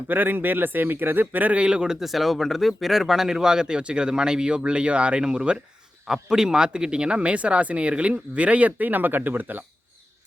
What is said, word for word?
பிறரின் பேரில் சேமிக்கிறது, பிறர் கையில் கொடுத்து செலவு பண்ணுறது, பிறர் பண நிர்வாகத்தை வச்சுக்கிறது, மனைவியோ பிள்ளையோ யாரேனும் ஒருவர். அப்படி மாற்றிக்கிட்டிங்கன்னா மேசராசினியர்களின் விரயத்தை நம்ம கட்டுப்படுத்தலாம்.